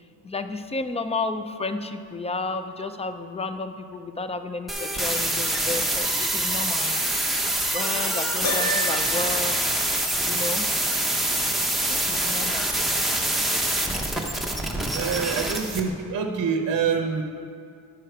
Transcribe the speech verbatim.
It's like the same normal friendship we have. We just have with random people without having any sexual reason with them. So it is normal now. Friends, acquaintances at work, you know, it is normal. Uh, I don't think. Okay. Um.